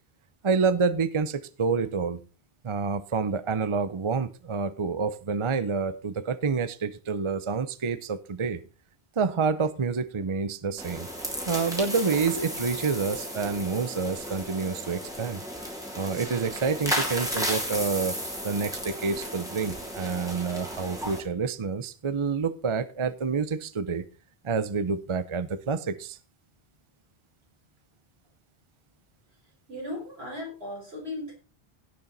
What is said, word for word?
I love that we can explore it all, uh, from the analog warmth uh, to of vinyl uh, to the cutting-edge digital uh, soundscapes of today. The heart of music remains the same, uh, but the ways it reaches us and moves us continues to expand. Uh, it is exciting to think of what uh, the next decades will bring and uh, how future listeners will look back at the musics today as we look back at the classics. You know, I have also been